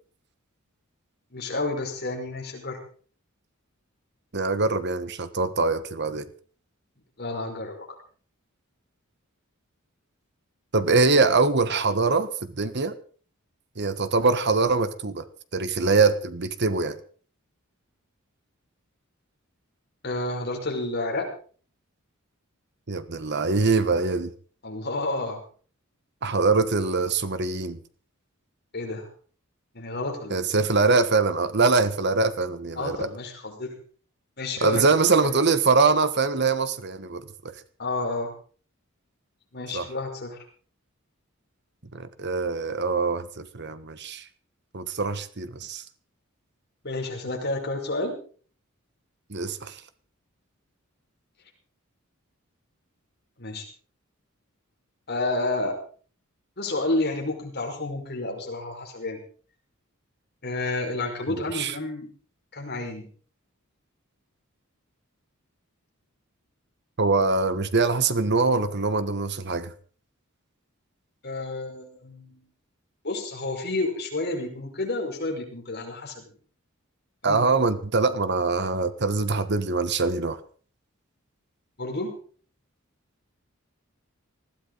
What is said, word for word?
مش قوي بس يعني ماشي اجرب. يعني اجرب، يعني مش هتقعد تعيط لي بعدين. لا لا هجرب اجرب. طب ايه هي اول حضارة في الدنيا هي تعتبر حضارة مكتوبة في التاريخ، اللي هي بيكتبوا يعني؟ أه حضرت العراق. يا ابن اللعيبة هي دي. الله. حضارة السومريين. ايه ده؟ يعني غلط ولا يعني بس هي ايه؟ في العراق فعلا، اه لا لا، هي في العراق فعلا، هي اه طب العراق. ماشي خطير. ماشي آه، كمل زي مثلا لما تقول لي الفراعنة، فاهم، اللي هي مصر يعني برضه في الآخر. اه اه ماشي كده صح. واحد صفر. اه آه، واحد صفر يا عم، ماشي. ما تختارهاش كتير بس. ماشي عشان كده كمان سؤال. اسأل. ماشي. آه ده سؤال يعني ممكن تعرفه ممكن لا بصراحة على حسب يعني. آه العنكبوت عنده ماشي. كام كام عين؟ هو مش دي على حسب النوع ولا كلهم عندهم نفس الحاجة؟ آه بص هو في شوية بيكونوا كده وشوية بيكونوا كده على حسب اه، النوع. ما انت لا، ما انا انت لازم تحدد لي، معلش، يعني نوع. برضو